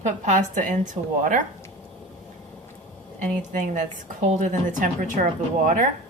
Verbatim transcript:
Put pasta into water. Anything that's colder than the temperature of the water